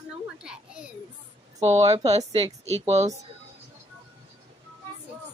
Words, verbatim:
don't know what that is. Four plus six equals?